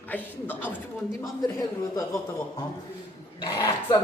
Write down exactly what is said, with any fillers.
아씨 너 아버지 뭐 네 맘대로 해 그러다가 그렇다고 어? 막상